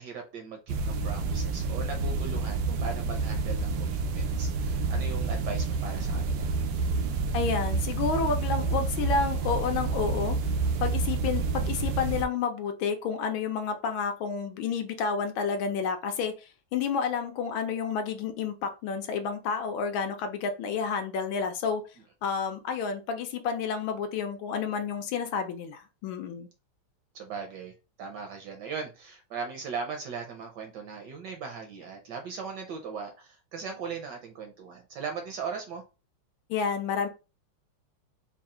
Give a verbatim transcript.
hirap din mag-keep ng promises o naguguluhan kung paano mag-handle ng commitments. Ano yung advice mo para sa kanila? Ayan, siguro wag lang wag silang oo ng oo. Pag-isipin pag-isipan nilang mabuti kung ano yung mga pangakong binibitawan talaga nila kasi hindi mo alam kung ano yung magiging impact nun sa ibang tao or gaano kabigat na i-handle nila. So, um, ayun, pag-isipan nilang mabuti yung kung ano man yung sinasabi nila. Mm. Sabagay, tama ka diyan. Ayun, maraming salamat sa lahat ng mga kwento na iyong naibahagi at labis akong natutuwa kasi ang kulay ng ating kwentuhan. Salamat din sa oras mo. Yan, maram